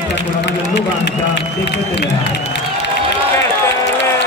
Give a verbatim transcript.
Con la maglia novanta del Federale.